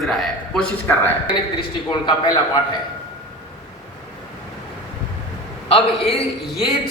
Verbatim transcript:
रहा है, कोशिश कर रहा है। वैज्ञानिक दृष्टिकोण का पहला पाठ है। अब ये ये